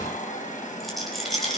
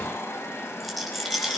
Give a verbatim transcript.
(no speech)